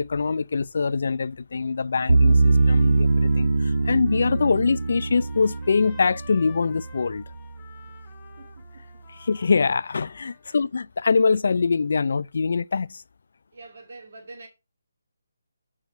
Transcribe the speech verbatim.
economical surge and everything, the banking system, everything. And we are the only species who's paying tax to live on this world. Yeah. So the animals are living, they are not giving any tax.